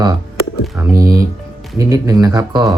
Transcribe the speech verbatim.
ก็มีนิดนิดนึงนะครับก็